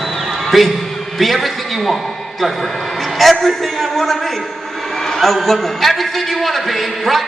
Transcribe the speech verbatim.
Be, be everything you want. Go for it. Be everything I want to be. I want to. Everything you want to be, right?